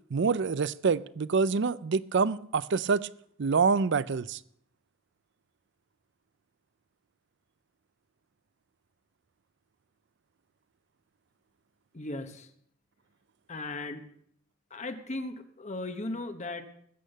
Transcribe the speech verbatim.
more respect because you know they come after such long battles. Yes, and I think uh, you know that.